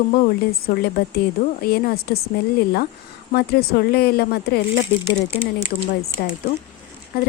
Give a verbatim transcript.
ತುಂಬ ಒಳ್ಳೆ ಸೊಳ್ಳೆ ಬತ್ತಿ ಇದು, ಏನೋ ಅಷ್ಟು ಸ್ಮೆಲ್ ಇಲ್ಲ, ಮಾತ್ರ ಸೊಳ್ಳೆ ಎಲ್ಲ ಮಾತ್ರ ಎಲ್ಲ ಬಿದ್ದಿರುತ್ತೆ. ನನಗೆ ತುಂಬ ಇಷ್ಟ ಆಯಿತು. ಆದರೆ